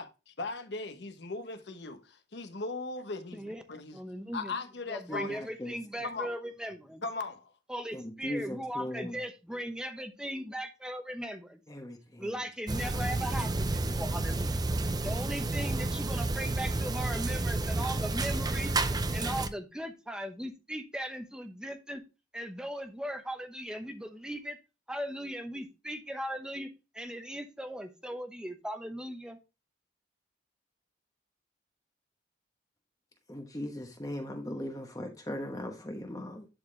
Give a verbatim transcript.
Bind it. He's moving for you. He's moving. He's moving. He's, I, I hear that. Bring everything back to her remembrance. Come on. Holy Spirit, Ruach Kadesh, bring everything back to her remembrance. Everything. Like it never ever happened before. Hallelujah. The only thing that you're going to bring back to her remembrance and all the memories and all the good times, we speak that into existence as though it's word. Hallelujah. And we believe it. Hallelujah. And we speak it. Hallelujah. And it is so, and so it is. Hallelujah. In Jesus' name, I'm believing for a turnaround for your mom.